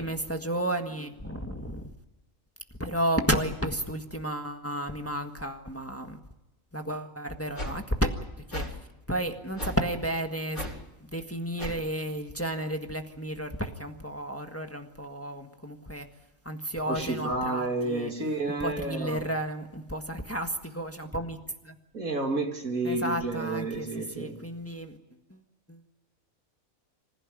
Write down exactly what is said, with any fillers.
prime stagioni, però poi quest'ultima mi manca, ma la guarderò anche perché poi non saprei bene definire il genere di Black Mirror perché è un po' horror, un po' comunque Così ansiogeno a fa, eh, tratti, sì, un po' è, thriller, un po' sarcastico, cioè un po' mix. è un mix di, di Esatto, generi, anche sì, sì, sì, sì. quindi